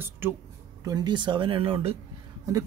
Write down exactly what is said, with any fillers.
two twenty-seven and